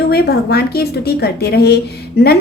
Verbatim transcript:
हुए भगवान की स्तुति करते रहे। नंद